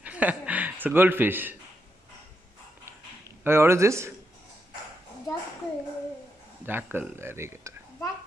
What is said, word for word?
It's a goldfish. Okay, what is this? Jackal. Jackal, very good.